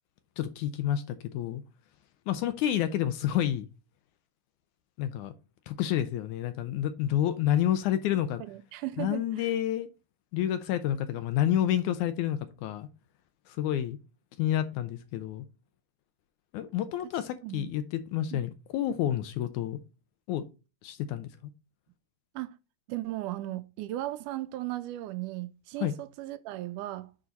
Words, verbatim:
ちょっと聞きましたけど、まあその経緯だけでもすごい、なんか特殊ですよね。なんかど、どう、何をされてるのか、なんで留学されたのかとか、まあ、何を勉強されてるのかとか、すごい気になったんですけど、もともとはさっ確かに。き言ってましたように、広報の仕事をしてたんですか？あ、でも、あの、岩尾さんと同じように、新はい、卒時代は、